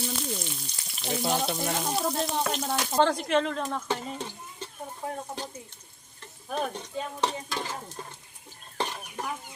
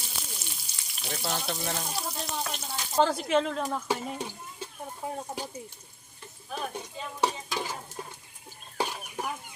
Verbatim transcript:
Balik pa ng tamla ng... Para si Kuya Lul lang nakain na yun. Para pa yung nakabatis. Oh, kaya mo yan.